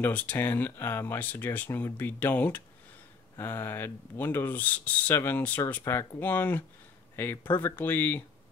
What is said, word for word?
Windows ten, uh, my suggestion would be don't. Uh, Windows seven Service Pack one, a perfectly